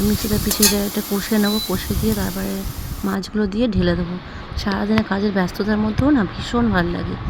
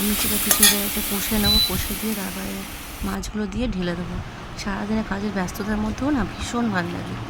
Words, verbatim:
নিচেটা পিছিয়ে এটা কষে নেবো, কষে দিয়ে তারপরে মাছগুলো দিয়ে ঢেলে দেবো। সারাদিনে কাজের ব্যস্ততার মধ্যেও না ভীষণ ভালো লাগে।